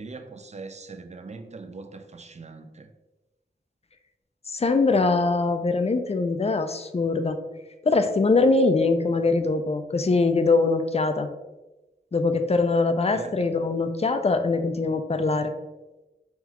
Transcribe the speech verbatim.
possa essere veramente alle volte affascinante. Sembra veramente un'idea assurda. Potresti mandarmi il link magari dopo, così gli do un'occhiata. Dopo che torno dalla palestra gli do Certo. un'occhiata e ne continuiamo a parlare.